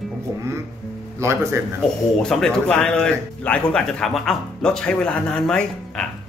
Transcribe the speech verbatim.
ผมผมร้อยเปอร์เซ็นต์นะโอ้โหสำเร็จทุกรายเลยหลายคนก็อาจจะถามว่าอ้าวแล้วใช้เวลานานไหมอ่ะ